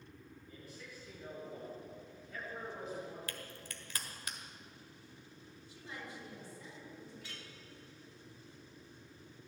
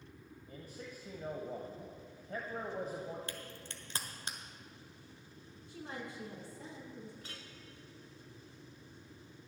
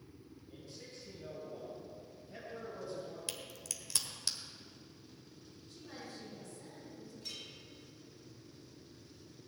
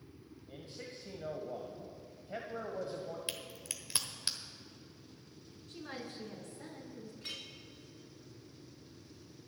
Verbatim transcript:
In sixteen oh one, Kepler was a woman. She might have she had a son.